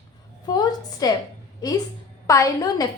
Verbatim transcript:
Fourth step is pyelonephrine.